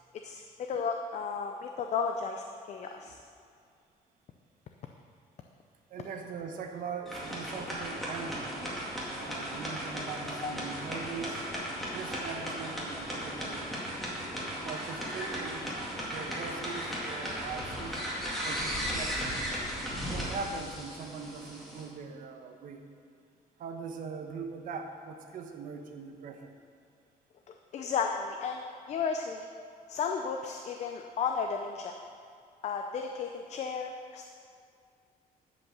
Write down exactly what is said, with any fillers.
It's mytholo- uh, mythologized chaos. And there's the psycholo- philosophical element. You mentioned about the Latin movies, this kind of thing, or just creating their histories, their actions, or just reflecting. What happens when someone doesn't pull their uh, weight? How does a group adapt? What skills emerge under pressure? Exactly, and humorously, some groups even honor the ninja, a dedicated chair,